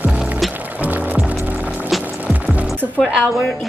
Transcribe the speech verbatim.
So for our